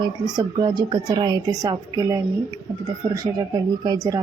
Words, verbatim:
इथलं सगळं जे कचरा आहे ते साफ केलं आहे मी. आता त्या फरशाच्या खाली काही जरा